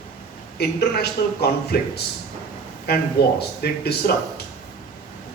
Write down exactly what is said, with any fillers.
international conflicts and wars, they disrupt